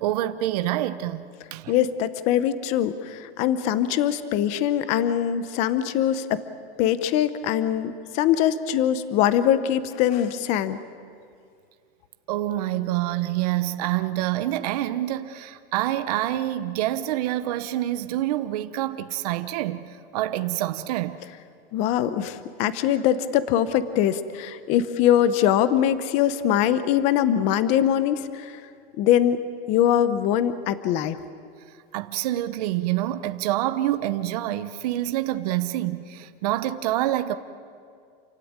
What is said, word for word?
overpay, right? Yes, that's very true. And some choose patience, and some choose a paycheck, and some just choose whatever keeps them sane. Oh my God, yes. And uh, in the end, I I guess the real question is, do you wake up excited or exhausted? Wow, actually, that's the perfect test. If your job makes you smile even on Monday mornings, then you are one at life. Absolutely, you know, a job you enjoy feels like a blessing, not at all like a